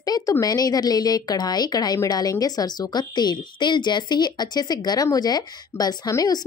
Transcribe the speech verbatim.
पे। तो मैंने इधर ले लिया एक कढ़ाई, कढ़ाई में डालेंगे सरसों का तेल। तेल जैसे ही अच्छे से गर्म हो जाए बस हमें उस